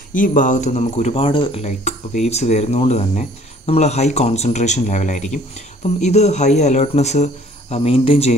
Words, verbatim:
ഈ ഭാഗത്ത് നമുക്ക് ഒരുപാട് ലൈക്ക് വേവ്സ് വരുന്നതുകൊണ്ട് തന്നെ നമ്മൾ ഹൈ കോൺസെൻട്രേഷൻ ലെവലായിരിക്കും. അപ്പം ഇത് ഹൈ അലേർട്ട്നെസ് മെയിൻറ്റെയിൻ ചെയ്യുന്ന